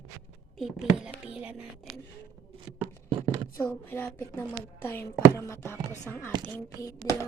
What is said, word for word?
pipila-pila natin. So, malapit na mag-time para matapos ang ating video.